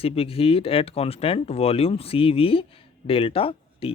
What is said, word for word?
specific heat at constant volume C V delta T.